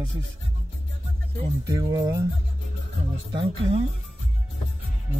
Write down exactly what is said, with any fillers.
Entonces, contigua a los tanques, ¿no?